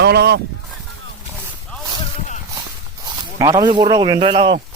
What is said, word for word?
লাগাও লাগাও মাথা পিছু বড় রাখো ভেন্টাই লাগাও